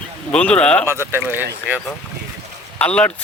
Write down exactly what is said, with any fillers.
বন্ধুরা আল্লাহর